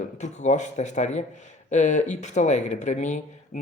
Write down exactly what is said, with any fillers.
porque gosto desta área. Uh, e Porto Alegre, para mim,